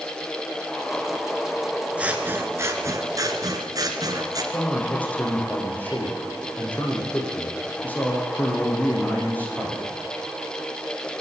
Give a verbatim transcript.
Star X twenty-five four can turn quickly. It's a chrono V nine Star.